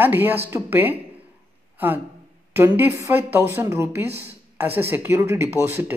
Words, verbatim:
and he has to pay uh, twenty-five thousand rupees as a security deposit